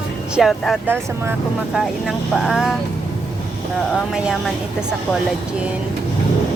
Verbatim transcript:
Shout out daw sa mga kumakain ng paa. Oo, mayaman ito sa collagen.